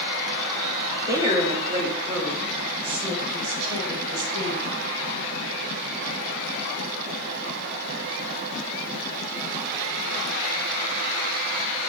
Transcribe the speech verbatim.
There in the great room, Snoopy's children was sleeping.